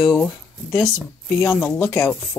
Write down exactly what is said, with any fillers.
This be on the lookout for.